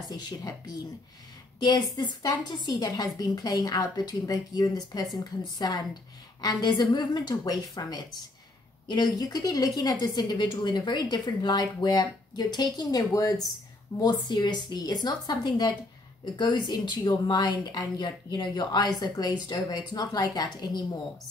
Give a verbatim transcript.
they should have been. There's this fantasy that has been playing out between both you and this person concerned, and there's a movement away from it. You know, you could be looking at this individual in a very different light where you're taking their words more seriously. It's not something that goes into your mind and your, you know, your eyes are glazed over. It's not like that anymore.